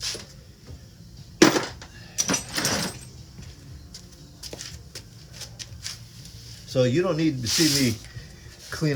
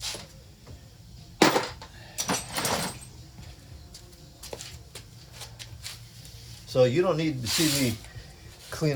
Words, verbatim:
So you don't need to see me clean